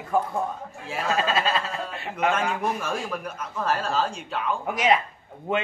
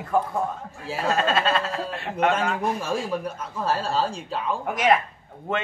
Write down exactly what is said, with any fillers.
khó khó vậy là người ta nhiều ngôn ngữ thì mình có thể là ở nhiều chỗ. Có nghĩa là quê